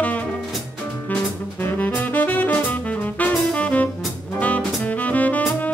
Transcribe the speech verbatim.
(no speech)